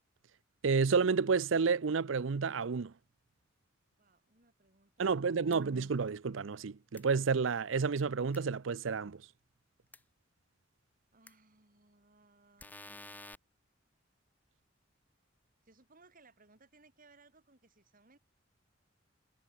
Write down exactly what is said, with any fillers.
Eh, solamente puedes hacerle una pregunta a uno. Wow, una Ah, pregunta no, pe- a no, pe- uno. disculpa, disculpa, no, sí. Le puedes hacer la, esa misma pregunta, se la puedes hacer a ambos. Ah, yo supongo que la pregunta tiene que ver algo con que si son mentiras.